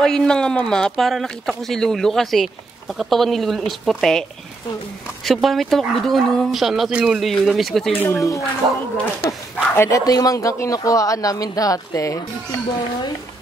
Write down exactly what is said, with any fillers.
Ayun mga mama, para nakita ko si Lulu kasi nakatawan ni Lulu is puti. So parang may tumakbo doon, no? Sana si Lulu yun. Namiss ko si Lulu. And ito yung manggang kinukuhaan namin dati.